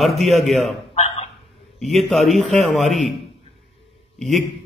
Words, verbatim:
मार दिया गया। ये तारीख है हमारी, ये